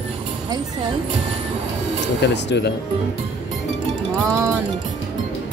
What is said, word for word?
I say. Okay, let's do that. Come on.